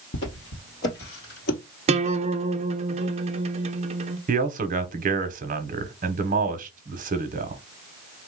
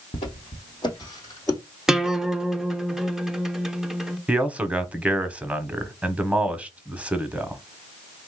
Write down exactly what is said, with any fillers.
He also got the garrison under and demolished the citadel.